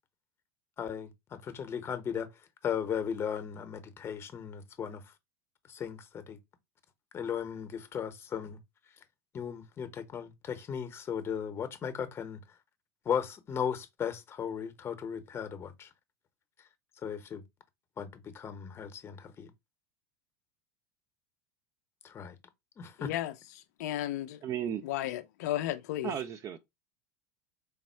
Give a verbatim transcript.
I unfortunately can't be there, uh, where we learn uh, meditation. It's one of the things that he, Elohim give to us some new new techno- techniques, so the watchmaker can was knows best how re- how to repair the watch. So if you want to become healthy and happy, try it. Yes, and I mean, Wyatt, go ahead, I please. was just gonna